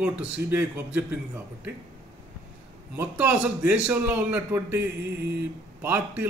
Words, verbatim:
court సిబిఐకి అప్పచెప్పింది కాబట్టి మొత్తం అసలు దేశంలో ఉన్నటువంటి ఈ పార్టీల